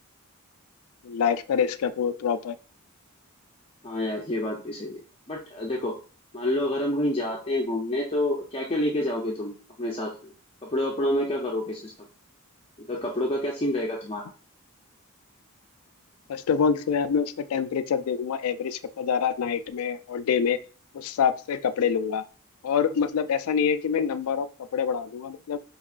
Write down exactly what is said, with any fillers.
Life का risk है पूरा प्रॉपर। हाँ यार ये बात भी सही है, बट देखो, मान लो अगर हम कहीं जाते हैं घूमने, तो क्या क्या लेके जाओगे तुम अपने साथ में? कपड़े वपड़ों में क्या करोगे सिस्टम? मतलब कपड़ों का क्या सीन रहेगा तुम्हारा? फर्स्ट ऑफ ऑल तो यार मैं उसका टेम्परेचर देखूंगा, एवरेज करता जा रहा नाइट में और डे में, उस हिसाब से कपड़े लूंगा। और मतलब ऐसा नहीं है कि मैं नंबर ऑफ कपड़े बढ़ा दूंगा, मतलब